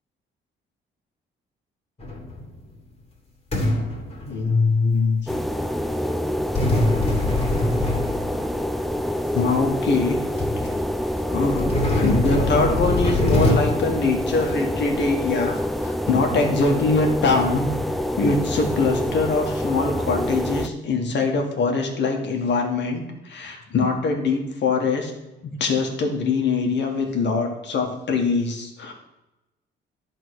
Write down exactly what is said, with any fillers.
Okay. Uh, the third one is more like a nature retreat area, not exactly a town. It's a cluster of small cottages inside a forest like environment, not a deep forest, just a green area with lots of trees.